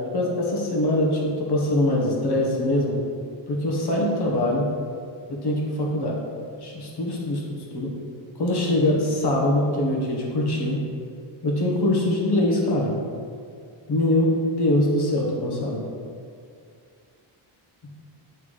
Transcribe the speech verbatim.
Mas essa semana, tipo, eu tô passando mais estresse mesmo, porque eu saio do trabalho, eu tenho que ir pra faculdade. Estudo, estudo, estudo, estudo. Quando chega sábado, que é meu dia de curtir, eu tenho um curso de inglês, cara. Meu Deus do céu, tô cansado.